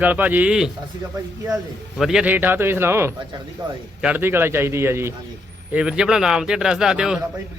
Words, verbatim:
ਗੱਲ ਭਾਜੀ ਸਤਿ ਸ਼੍ਰੀ ਅਕਾਲ ਭਾਜੀ ਕੀ ਹਾਲ ਜੀ ਵਧੀਆ ਠੀਕ ਠਾਕ ਤੁਸੀਂ ਸੁਣਾਓ ਚੜ੍ਹਦੀ ਕਲਾ ਚੜ੍ਹਦੀ ਕਲਾ ਚਾਹੀਦੀ ਆ ਜੀ ਇਹ ਵੀਰ ਜੀ ਆਪਣਾ ਨਾਮ ਤੇ ਐਡਰੈਸ ਦੱਸ ਦਿਓ। ਮੇਰਾ ਭਾਈ